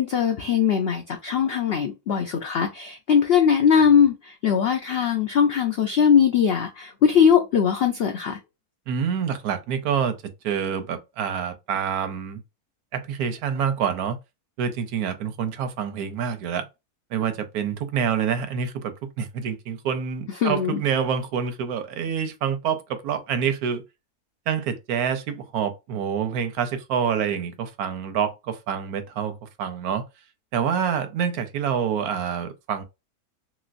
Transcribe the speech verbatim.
เจอเพลงใหม่ ๆ จากช่องทางไหนบ่อยสุดคะ? เป็นเพื่อนแนะนำ หรือว่าทางช่องทาง Social Media วิทยุ หรือว่าคอนเสิร์ตคะ? อืม หลัก ๆ นี่ก็จะเจอแบบ อ่า ตามแอปพลิเคชันมากกว่าเนาะ คือจริง ๆ อะเป็นคนชอบฟังเพลงมากอยู่แล้ว ไม่ว่าจะเป็นทุกแนวเลยนะ อันนี้คือแบบทุก แนว จริง ๆ คนชอบทุกแนว บางคนคือแบบ เอ๊ ฟังพอปกับร็อก อันนี้คือตั้งแต่แจ๊ส ฮิปฮอป โอ้โฮ เพลง Classical อะไรอย่างงี้ก็ฟัง ร็อกก็ฟัง Metal ก็ฟังเนาะ แต่ว่าเนื่องจากที่เรา อ่า ฟัง